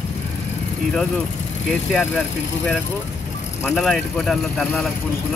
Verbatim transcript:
ఈరోజు కేసీఆర్ గారి పిలుపు మేరకు మండల హెడ్ క్వార్టర్లో ధర్నాలకు పూనుకున్నాం.